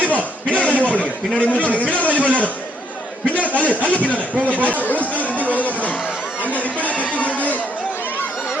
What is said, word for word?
பின்னாடி போடுங்க பின்னாடி போடுங்க பின்னாடி போடுங்க பின்னாடி தள்ளு தள்ளு பின்னாடி போங்க போங்க அந்த ரிப்பனை கட்டி கொண்டு